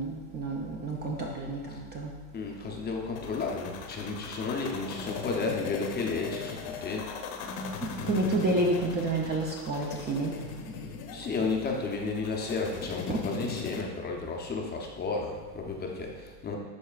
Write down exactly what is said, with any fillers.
non, non controlli tanto. Mm, cosa devo controllare? Cioè, non ci sono libri, non ci sono quaderni, vedo che leggi, tutti. Quindi tu deleghi completamente alla scuola, tuoi figli? Sì, ogni tanto viene lì la sera, facciamo qualcosa insieme, però il grosso lo fa a scuola, proprio perché non...